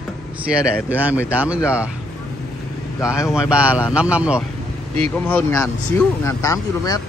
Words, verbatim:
Xe để từ hai không một tám đến giờ. Giờ hai không hai ba là năm năm rồi. Đi có hơn ngàn xíu, ngàn tám ki lô mét.